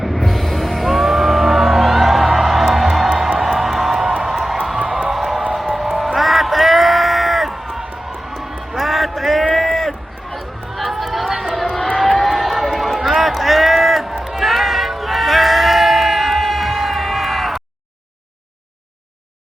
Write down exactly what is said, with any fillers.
Latin! Latin! Latin!